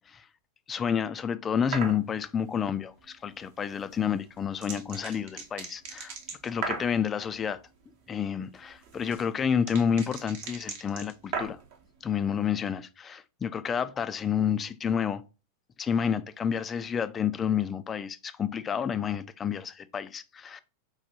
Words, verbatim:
Sueña, sobre todo naciendo en un país como Colombia o pues cualquier país de Latinoamérica, uno sueña con salir del país, porque es lo que te vende la sociedad. Eh, pero yo creo que hay un tema muy importante y es el tema de la cultura. Tú mismo lo mencionas. Yo creo que adaptarse en un sitio nuevo, sí, imagínate cambiarse de ciudad dentro de un mismo país, es complicado, ahora imagínate cambiarse de país.